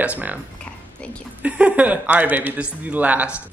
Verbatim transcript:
Yes, ma'am. Okay, thank you. All right, baby, this is the last